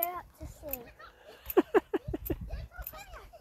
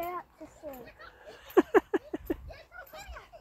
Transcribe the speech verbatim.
They're up to sleep.